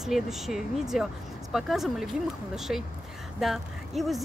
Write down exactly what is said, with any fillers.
Следующее видео с показом любимых малышей. Да, и вот